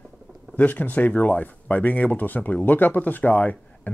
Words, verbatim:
This can save your life by being able to simply look up at the sky